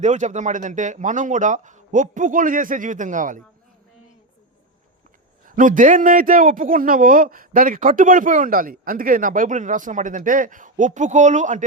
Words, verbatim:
దేవుడు చెప్తున్న మాట ఏంటంటే మనం కూడా ఒప్పుకోలు చేసే జీవితం కావాలి. నువ్వు దేన్నైతే ఒప్పుకుంటున్నావో దానికి కట్టుబడిపోయి ఉండాలి. అందుకే నా బైబిల్ రాసిన మాట ఏంటంటే ఒప్పుకోలు అంటే